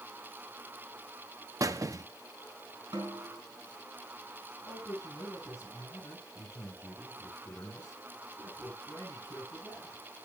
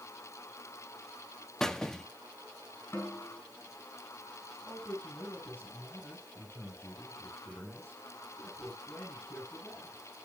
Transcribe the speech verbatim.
taking note of this, I have actually translated this bitterness into a friend here for that.